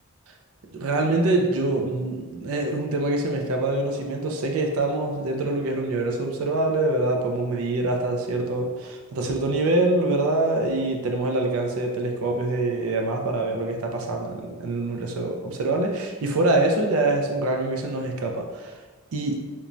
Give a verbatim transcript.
Realmente yo, mm, es un tema que se me escapa de conocimiento. Sé que estamos dentro de lo que es el universo observable, ¿verdad? Podemos medir hasta cierto, hasta cierto nivel, ¿verdad? Y tenemos el alcance de telescopios y, y demás para ver lo que está pasando en, en el universo observable. Y fuera de eso ya es un rango que se nos escapa. Y